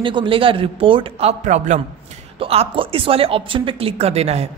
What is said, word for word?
देखने को मिलेगा रिपोर्ट अ प्रॉब्लम। तो आपको इस वाले ऑप्शन पे क्लिक कर देना है।